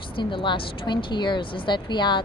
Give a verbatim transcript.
in the last twenty years is that we are